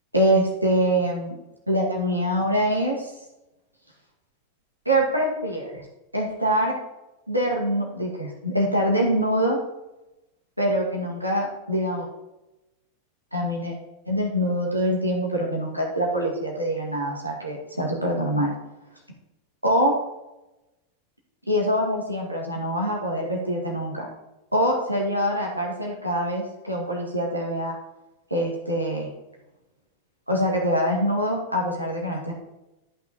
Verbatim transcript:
Este, la mía ahora es, ¿qué prefieres? ¿Estar, dernu- de qué? Estar desnudo, pero que nunca, digamos, camines desnudo todo el tiempo, pero que nunca la policía te diga nada, o sea, que sea súper normal? O, y eso va por siempre, o sea, no vas a poder vestirte nunca. O ser llevado a la cárcel cada vez que un policía te vea, este, o sea, que te vea desnudo a pesar de que no estés.